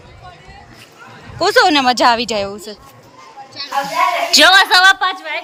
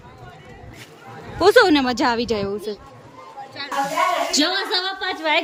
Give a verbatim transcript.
કોસો ને મજા આવી જાય એવું છે. જવા સવા પાંચ વાગે